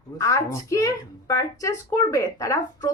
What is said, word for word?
আজকে পারচেস করবে তারা